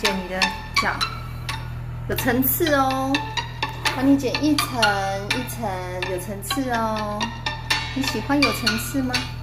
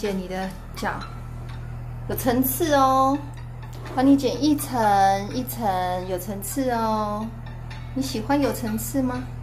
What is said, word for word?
剪你的脚，有层次哦。帮你剪一层一层，有层次哦。你喜欢有层次吗？